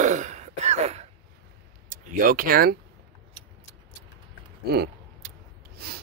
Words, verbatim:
Yokan. Mm.